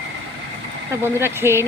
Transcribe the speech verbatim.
তো বন্ধুরা খেয়ে